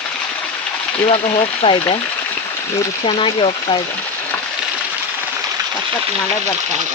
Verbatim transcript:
ಇವಾಗ ಹೋಗ್ತಾ ಇದೆ, ನೀರು ಚೆನ್ನಾಗಿ ಹೋಗ್ತಾ ಇದೆ. ಸಖತ್ ಮಳೆ ಬರ್ತಾ ಇದೆ.